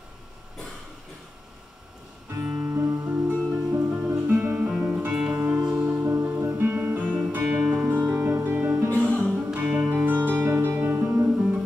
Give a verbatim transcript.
(no speech)